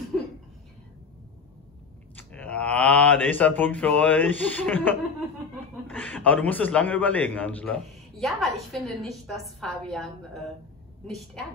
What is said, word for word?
Ja, nächster Punkt für euch. Aber du musst es lange überlegen, Angela. Ja, weil ich finde nicht, dass Fabian äh, nicht ernst